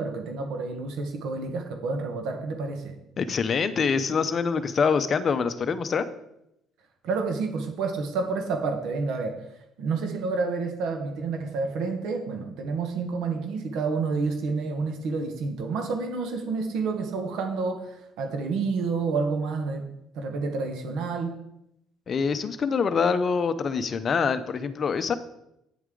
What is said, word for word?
pero que tenga por ahí luces psicodélicas que puedan rebotar. ¿Qué te parece? Excelente, eso es más o menos lo que estaba buscando. ¿Me las podrías mostrar? Claro que sí, por supuesto, está por esta parte. Venga, a ver. No sé si logra ver esta vitrina que está de frente. Bueno, tenemos cinco maniquís y cada uno de ellos tiene un estilo distinto. Más o menos es un estilo que está buscando atrevido o algo más de, de repente tradicional. Eh, estoy buscando la verdad algo tradicional. Por ejemplo, esa